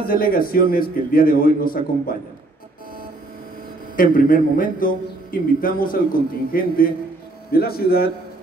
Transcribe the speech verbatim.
Delegaciones que el día de hoy nos acompañan. En primer momento, invitamos al contingente de la ciudad